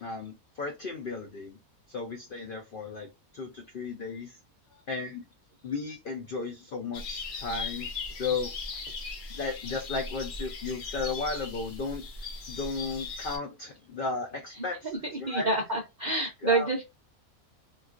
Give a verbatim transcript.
um, for a team building. So we stay there for like two to three days, and we enjoy so much time. So that just like what you, you said a while ago, don't don't count the expenses, right? Yeah. Don't Yeah, just